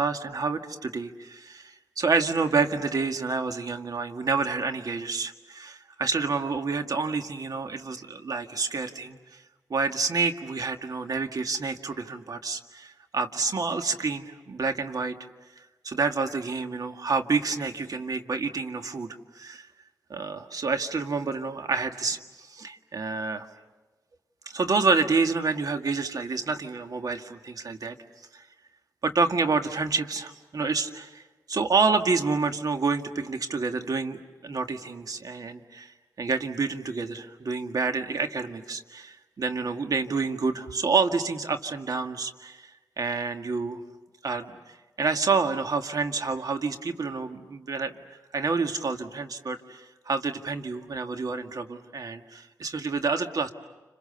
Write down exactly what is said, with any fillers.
Past and how it is today. So as you know, back in the days when I was a young, you know, I- we never had any gadgets. I still remember we had the only thing, you know, it was like a scare thing. While the snake, we had to you know navigate snake through different parts of the small screen, black and white. So that was the game, you know, how big snake you can make by eating, you know, food. Uh, so I still remember, you know, I had this. Uh, so those were the days, you know, when you have gadgets like this, nothing, you know, mobile phone, things like that. But talking about the friendships, you know, it's so all of these moments, you know, going to picnics together, doing naughty things, and and getting beaten together, doing bad in academics, then you know, then doing good. So all these things, ups and downs, and you are, and I saw, you know, how friends, how how these people, you know, when I I never used to call them friends, but how they depend you whenever you are in trouble, and especially with the other class.